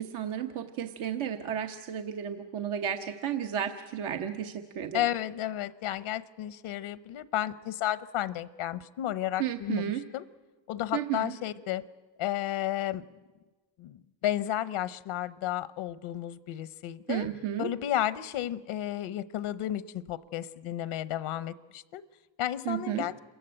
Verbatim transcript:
İnsanların podcast'lerini de evet araştırabilirim. Bu konuda gerçekten güzel fikir verdin. Teşekkür ederim. Evet, evet. Yani gerçekten işe yarayabilir. Ben tesadüfen denk gelmiştim. Hı Arayarak hı. bulmamıştım. O da Hı hatta hı. şeydi, emm, benzer yaşlarda olduğumuz Hı birisiydi. hı. Böyle bir yerde şey, eee, yakaladığım için podcast'i dinlemeye devam etmiştim. Ya, Hı insanların hı. gerçek